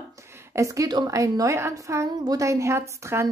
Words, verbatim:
Es geht um einen Neuanfang, wo dein Herz dran